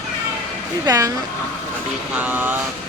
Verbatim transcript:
พี่แบงค์สวัสดีครับ